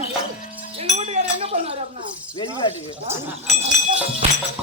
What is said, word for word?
எங்க வீட்டுக்காரர் எங்க போனாரு அப்படின்னா வெளிநாட்டுக்கு